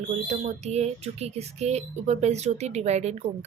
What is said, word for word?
algorithm होती है जो कि किसके ऊपर बेस्ड होती है, डिवाइड एंड कॉन्कर